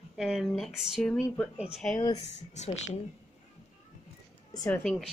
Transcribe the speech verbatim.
um, next to me, but her tail is swishing, so I think